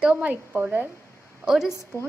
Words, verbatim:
turmeric powder ഒരു spoon,